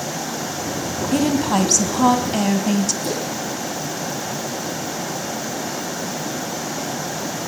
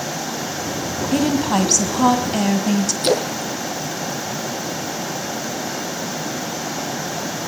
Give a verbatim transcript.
Hidden pipes of hot air vent.